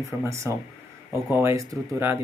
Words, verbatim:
informação, ao qual é estruturado